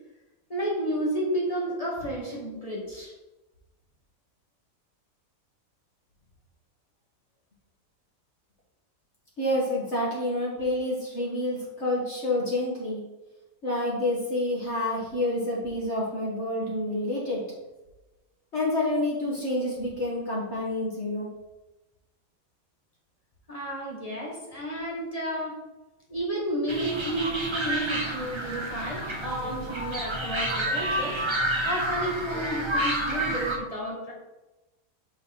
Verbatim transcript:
Like music becomes a friendship bridge. Yes, exactly. You know, playlist reveals culture gently. Like they say, "Hi, here is a piece of my world. Do you relate it?" And suddenly, two strangers became companions. You know. Ah, yes, and uh, even make you think through unify um, humor across differences. A funny tone becomes global without